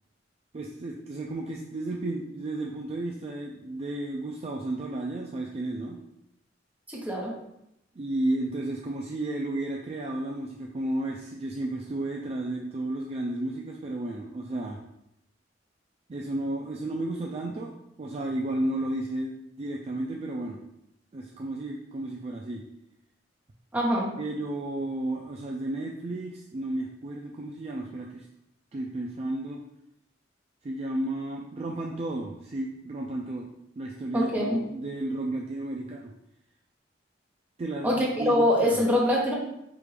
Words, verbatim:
Pues es- o sea, como que es desde el, pi- desde el punto de vista de, de Gustavo Santaolalla, ¿sabes quién es, no? Sí, claro. Y entonces es como si él hubiera creado la música, como es, yo siempre estuve detrás de todos los grandes músicos, pero bueno, o sea, eso no, eso no me gustó tanto, o sea, igual no lo dice directamente, pero bueno, es como si, como si fuera así. Ajá. Pero, o sea, es de Netflix, no me acuerdo cómo se llama, espérate, estoy pensando, se llama Rompan Todo, sí, Rompan Todo, la historia Ok. del rock latinoamericano. Te la, Ok, te- pero es el rock latino.